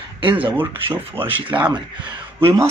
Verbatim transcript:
in the workshop في ورشة العمل. We must